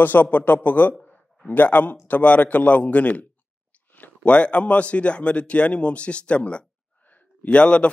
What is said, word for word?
soppa topp ko nga am tabaarakallahu ngëneel waaye amma Sidi Ahmed Tidiane moom système la yàlla dafa